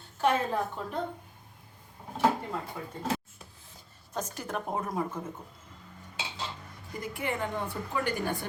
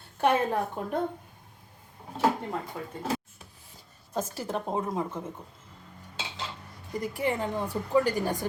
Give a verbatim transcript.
ಕಾಯೆಲ್ಲ ಹಾಕ್ಕೊಂಡು ಚಟ್ನಿ ಮಾಡ್ಕೊಳ್ತೀನಿ. ಫಸ್ಟ್ ಈ ಥರ ಪೌಡ್ರ್ ಮಾಡ್ಕೋಬೇಕು. ಇದಕ್ಕೆ ನಾನು ಸುಟ್ಕೊಂಡಿದ್ದೀನಿ ಹಸಿರು